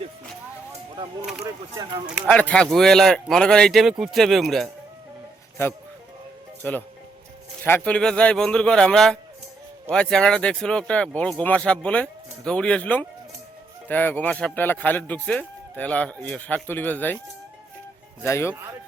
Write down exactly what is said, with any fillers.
আরে থাকু এলা মনে করো এই টাইমে কুটতে হবে আমরা থাক চলো শাক তুলিবে যাই বন্ধুর ঘর আমরা ওই চ্যাংড়াটা দেখছিল একটা বড় গোমা সাপ বলে দৌড়িয়ে আসলাম তা গোমা সাপটা এলা খালের ঢুকছে তা এলা শাক তুলিবে যাই যাই হোক